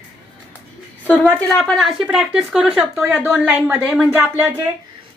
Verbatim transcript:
सुरुवातीला आपण अशी प्रॅक्टिस करू शकतो या दोन लाईन मध्ये, म्हणजे आपल्या जे